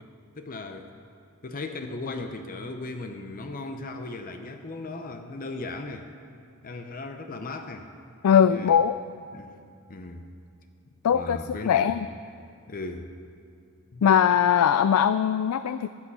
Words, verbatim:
Tức là tôi thấy canh khổ qua nhiều thịt ở quê mình nó ngon sao bây giờ lại nhắc món đó à? Nó đơn giản này, ăn nó rất là mát này. Ừ, À, bổ, ừ, tốt cho mà sức khỏe. quen, ừ, Mà mà ông nhắc đến thịt